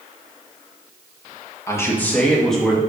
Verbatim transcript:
I should say it was worth